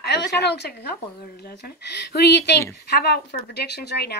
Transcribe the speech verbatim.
I was kind of looks like a couple of doesn't it? Who do you think? Yeah. How about for predictions right now?